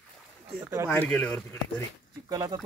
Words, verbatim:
बाहेर गेल्यावर तिकडे घरी चिखल आता